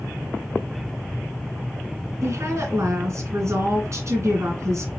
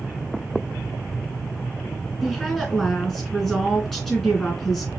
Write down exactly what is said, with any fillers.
He had at last resolved to give up his